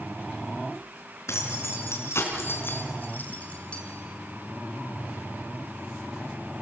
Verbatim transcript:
(no speech)